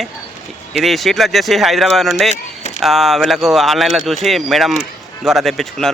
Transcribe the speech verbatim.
ఇది షీట్లు వచ్చేసి హైదరాబాద్ నుండి వీళ్ళకు ఆన్లైన్లో చూసి మేడం ద్వారా తెప్పించుకున్నారు.